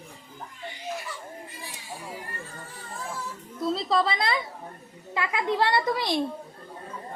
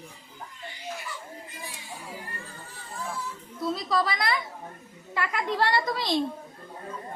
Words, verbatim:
তুমি কবা না টাকা দিবা না তুমি?